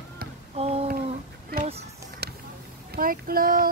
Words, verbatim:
Oh, close. Park close.